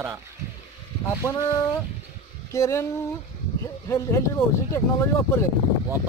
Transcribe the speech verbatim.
आपण केरेन healthy technology वापरले वापर